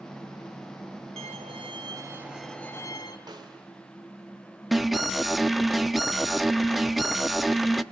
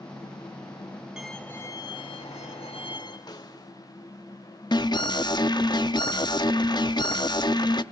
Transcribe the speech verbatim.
(no speech)